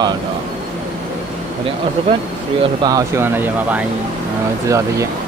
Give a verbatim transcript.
好的，二点二十分，十月二十八号新闻的夜马八一，嗯，知道再见。